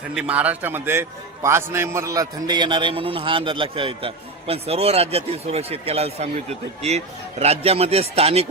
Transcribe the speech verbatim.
थंडी महाराष्ट्रामध्ये पाच नोव्हेंबरला थंडी येणार आहे म्हणून हा अंदाज लक्षात येतात. पण सर्व राज्यातील सर्व शेतकऱ्याला सांगू इच्छितो की राज्यामध्ये स्थानिक